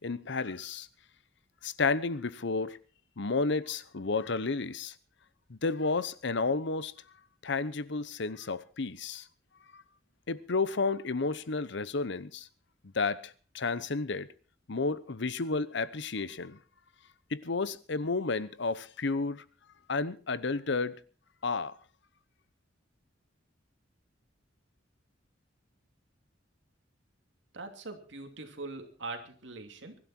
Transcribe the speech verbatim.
in Paris, standing before Monet's water lilies. There was an almost tangible sense of peace, a profound emotional resonance that transcended more visual appreciation. It was a moment of pure, unadulterated awe. That's a beautiful articulation.